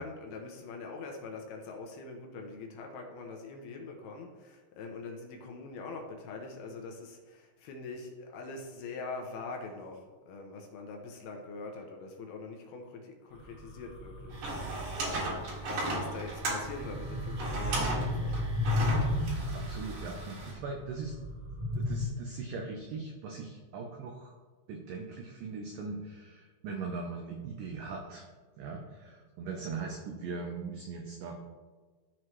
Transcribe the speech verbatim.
Und da müsste man ja auch erstmal das Ganze aushebeln. Gut, beim Digitalpakt kann man das irgendwie hinbekommen. Und dann sind die Kommunen ja auch noch beteiligt. Also das ist, finde ich, alles sehr vage noch, was man da bislang gehört hat. Und das wurde auch noch nicht konkretisiert wirklich. Was da jetzt passiert Absolut, ja. Ich meine, das ist, das, das ist sicher richtig. Was ich auch noch bedenklich finde, ist dann, wenn man da mal eine Idee hat, ja, und wenn es dann heißt, gut, wir müssen jetzt da